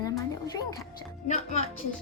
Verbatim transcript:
And then my little drink catcher. Not much has